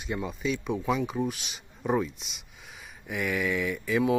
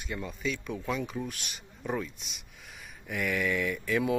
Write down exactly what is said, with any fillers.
Si chiama Cape Juan Cruz Ruiz. Eh, hemos